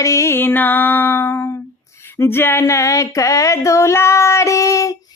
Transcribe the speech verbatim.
जनक दुलारी